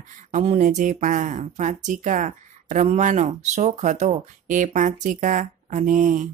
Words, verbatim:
અમુને જે પાંચ ચીકા રમવાનો શોખ હતો એ પાંચ ચીકા અને